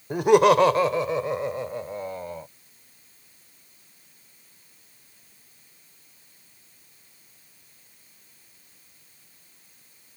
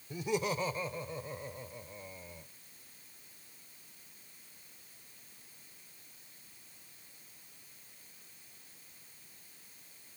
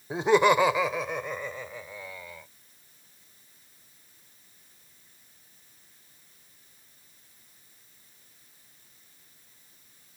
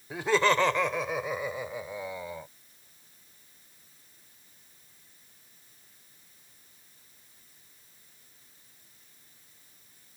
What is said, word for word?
(no speech)